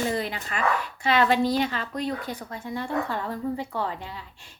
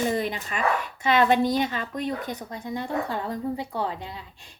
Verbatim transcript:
เลยนะคะค่ะวันนี้นะคะปุ้ยยูเคสุภาชนะต้องขอลาเพื่อนๆไปก่อนนะคะ